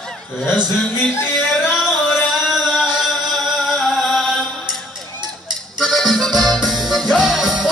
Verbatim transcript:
रज़्म तेरा